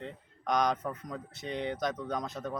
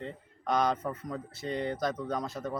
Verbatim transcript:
আর সবসময় সে চাইতো যে আমার সাথে